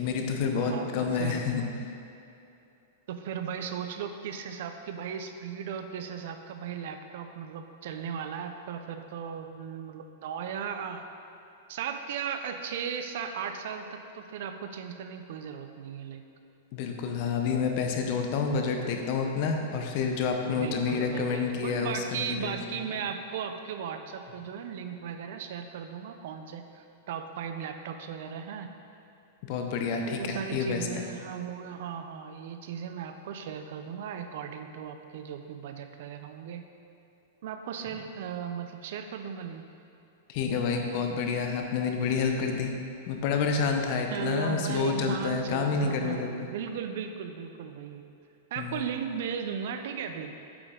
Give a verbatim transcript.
मेरी तो फिर बहुत कम है। तो फिर भाई सोच लो किस हिसाब की भाई स्पीड और किस हिसाब का भाई लैपटॉप मतलब चलने वाला है आपका। फिर तो हम्म, मतलब नौ या आ, सात या छः सा आठ साल तक तो फिर आपको चेंज करने की कोई जरूरत नहीं है लाइक। बिल्कुल हाँ, अभी मैं पैसे जोड़ता हूँ, बजट देखता हूँ अपना, और फिर जो आपने जो भी बिल्कुल भाई रिकमेंड बिल्कुल। किया है उस बाकी कंपनी की तरफ से। बाकी मैं आपको आपके व्हाट्सएप पे जो है लिंक वगैरह शेयर कर दूंगा कौन से टॉप फाइव लैपटॉप्स वगैरह हैं। बहुत बढ़िया, तो वो ठीक है, सारी ये बेस्ट है। चीजें हाँ वो हाँ हाँ ये चीजें मैं आपको शेयर कर दूंगा अकॉर्डिंग टू आपके जो भी बजट वगैरह होंगे। मैं आपको शेयर मतलब शेयर कर दूंगा लिंक। ठीक है भाई, बहुत बढ़िया, आपने मेरी बड़ी हेल्प कर दी। मैं बड़ा परेशान था, इतना चलो ना स्लो भाई चलता हाँ है, काम ही चलो नहीं करने हाँ देते। बिल्कुल बिल्कुल बिल्कुल भाई मैं आपको हम्म, लिंक भेज दूंगा ठीक है अभी।